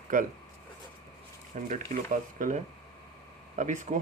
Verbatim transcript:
कल hundred kilo pascal है। अब इसको